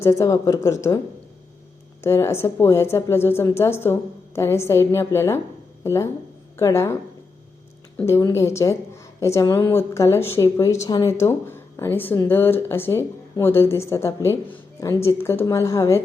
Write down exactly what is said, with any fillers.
चमच्याचा वापर करतोय। तर असा पोह्याचा आपला जो चमचा असतो त्याने साईडने आपल्याला याला कडा देऊन घ्यायचे आहेत। याच्यामुळे मोदकाला शेपही छान येतो आणि सुंदर असे मोदक दिसतात आपले। आणि जितकं तुम्हाला हवेत